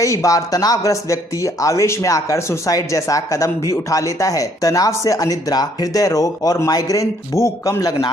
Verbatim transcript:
कई बार तनावग्रस्त व्यक्ति आवेश में आकर सुसाइड जैसा कदम भी उठा लेता है। तनाव से अनिद्रा, हृदय रोग और माइग्रेन, भूख कम लगना